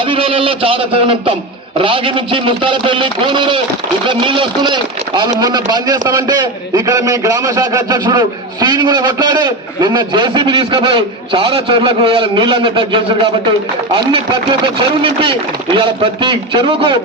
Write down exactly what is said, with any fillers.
పది రోజుల్లో చాడ పూర్ణంతం రాగి నుంచి ముస్తాలపల్లి గూనూరు ఇక్కడ నీళ్లు వస్తున్నాయి. వాళ్ళు మొన్న బంద్ చేస్తామంటే ఇక్కడ మీ గ్రామ శాఖ అధ్యక్షుడు సీన్ కూడా కొట్లాడి నిన్న జేసీబీ తీసుకుపోయి చాలా చోట్లకు ఇవాళ నీళ్లు అందేటట్టు చేశారు. కాబట్టి అన్ని ప్రతి ఒక్క చెరువు నింపి ఇవాళ ప్రతి చెరువుకు